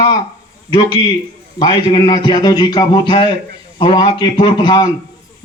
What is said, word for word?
जो कि भाई जगन्नाथ यादव जी का बूथ है और वहाँ के पूर्व प्रधान